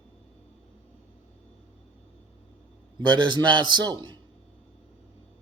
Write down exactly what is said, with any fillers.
But it's not so.